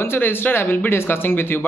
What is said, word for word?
Once you register, I will be discussing with you.